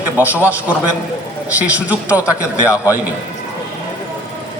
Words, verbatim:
বসবাস করবেন সেই সুযোগটাও তাকে দেয়া হয়নি।